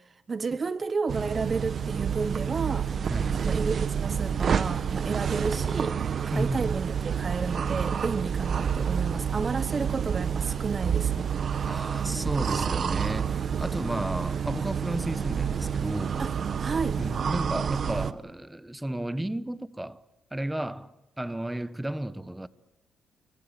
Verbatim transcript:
まあ、自分で量が選べるっていう分では、はい。そのイグイツのスーパーは、まあ、選べるし、買いたい分だけ買えるので便利かなって思います。余らせることがやっぱ少ないですね。ああ、そうですよね。あと、まあ、まあ僕はフランスに住んでるんですけど、あ、はい。うん、なんか、やっぱ、その、リンゴとか、あれが、あの、ああいう果物とかが